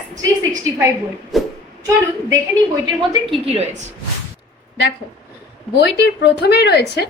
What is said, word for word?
Three sixty five বই। চলুন দেখে নিই বইটির মধ্যে কি কি রয়েছে। দেখো, বইটির প্রথমেই রয়েছে